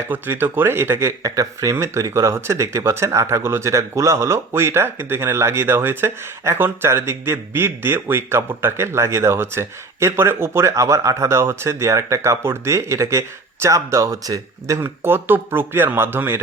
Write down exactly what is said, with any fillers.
একত্রিত করে এটাকে একটা ফ্রেমে তৈরি করা হচ্ছে। দেখতে পাচ্ছেন আঠাগুলো যেটা গোলা হলো ওইটা কিন্তু এখানে লাগিয়ে দেওয়া হয়েছে। এখন চারিদিক দিয়ে বিট দিয়ে ওই কাপড়টাকে লাগিয়ে দেওয়া হচ্ছে। এরপরে উপরে আবার আঠা দেওয়া হচ্ছে, দিয়ে আর একটা কাপড় দিয়ে এটাকে চাপ দেওয়া হচ্ছে। দেখুন কত প্রক্রিয়ার মাধ্যমে এটা